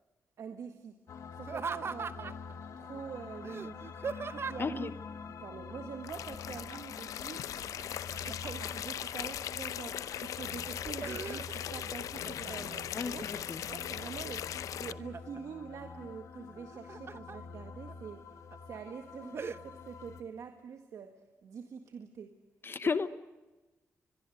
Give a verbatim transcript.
Un défi. Ça fait pas trop... Euh, ok. Moi j'aime bien parce qu'un livre de vie, comme je disais tout à l'heure, il faut détecter le début, c'est pas d'un coup que je vais... Ah, c'est possible. C'est vraiment le, le, le feeling là que, que je vais chercher quand je vais regarder, c'est, c'est aller sur, sur ce côté-là, plus euh, difficulté.